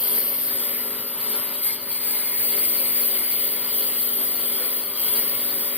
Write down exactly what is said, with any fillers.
(no speech)